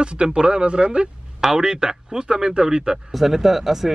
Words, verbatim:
¿Es tu temporada más grande? Ahorita, justamente ahorita. O sea, neta, hace